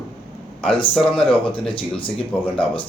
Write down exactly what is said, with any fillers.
ulcer എന്ന രോഗത്തിൻ്റെ ചികിത്സയ്ക്ക് പോകേണ്ട അവസ്ഥ